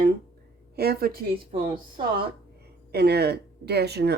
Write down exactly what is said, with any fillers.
half a teaspoon of salt, and a dash of